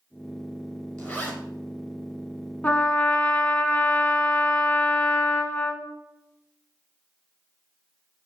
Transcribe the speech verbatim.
(no speech)